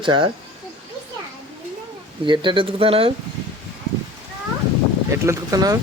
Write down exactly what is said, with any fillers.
ఎట్లా ఎత్తుకుతున్నావు ఎట్లా ఎత్తుకుతున్నావు